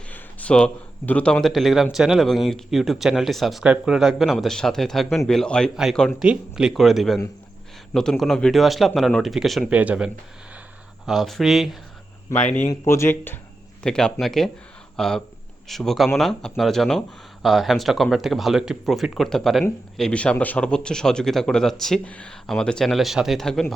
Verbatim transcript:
So দ্রুত আমাদের Telegram channel এবং ইউটিউব চ্যানেলটি সাবস্ক্রাইব করে রাখবেন, আমাদের সাথেই থাকবেন, বেল আইকনটি ক্লিক করে দিবেন। নতুন কোনো ভিডিও আসলে আপনারা নোটিফিকেশন পেয়ে যাবেন। ফ্রি মাইনিং প্রজেক্ট থেকে আপনাকে শুভকামনা, আপনারা যেন হ্যামস্টার কম্ব্যাট থেকে ভালো একটি প্রফিট করতে পারেন, এই বিষয়ে আমরা সর্বোচ্চ সহযোগিতা করে যাচ্ছি। আমাদের চ্যানেলের সাথেই থাকবেন।